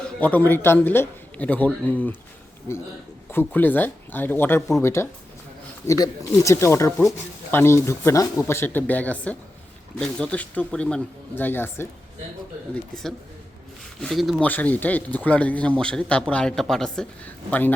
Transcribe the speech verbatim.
Automatic টান দিলে এটা হোল খুলে যায়। আর এটা ওয়াটার প্রুফ, এটা এটা নিচেরটা ওয়াটার প্রুফ, পানি ঢুকবে না। ওপাশে একটা ব্যাগ আছে, ব্যাগ যথেষ্ট পরিমাণ জায়গা আছে দেখতেছেন। এটা কিন্তু মশারি, এটা এটা খোলাটা দেখতেছেন মশারি। তারপর আরেকটা পার্ট আছে পানি